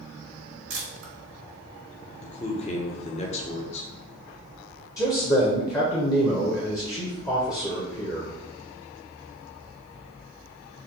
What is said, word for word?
Clue came with the next words. Just then, Captain Nemo and his chief officer appeared.